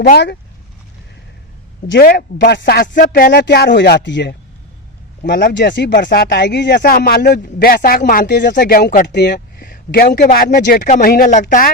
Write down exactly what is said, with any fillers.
लगभग जो बरसात से पहले तैयार हो जाती है। मतलब जैसी बरसात आएगी, जैसा हम मान लो बैसाख मानते हैं, जैसे गेहूं कटते हैं, गेहूं के बाद में जेठ का महीना लगता है,